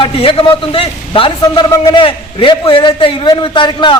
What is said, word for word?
Party ఏకమవుతుంది. దాని సందర్భంగానే రేపు ఏదైతే ఇరవై ఎనిమిది తారీఖున